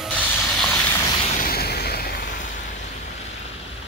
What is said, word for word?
(no speech)